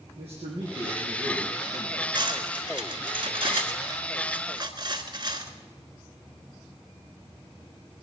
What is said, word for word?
Mister Meeker in the room.